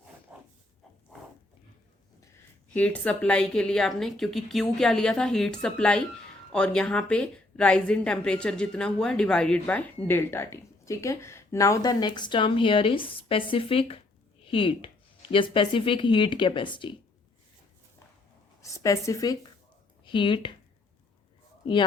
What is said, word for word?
Heat supply के लिए आपने, क्योंकि Q क्या लिया था, हीट सप्लाई, और यहाँ पे राइज इन टेम्परेचर जितना हुआ डिवाइडेड बाय डेल्टा टी, ठीक है। Now the next term here is specific heat या specific heat capacity. Specific heat या